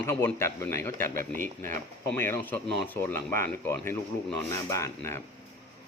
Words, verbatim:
ข้างบนจัดแบบไหนก็จัดแบบนี้นะครับพ่อแม่ต้องนอนโซนหลังบ้านไว้ก่อนให้ลูกๆนอนหน้าบ้านนะครับ